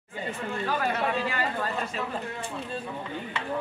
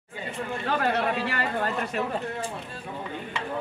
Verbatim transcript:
No, pero que la piña eso va a entrar seguro.